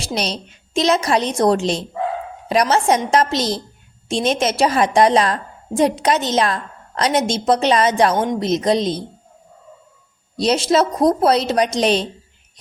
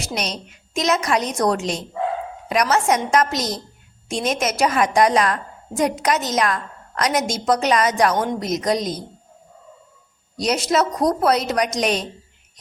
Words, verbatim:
ने तिला खालीच ओढले. रमा संतापली. तिने त्याच्या हाताला झटका दिला आणि दीपकला जाऊन बिलगली. यशला खूप वाईट वाटले.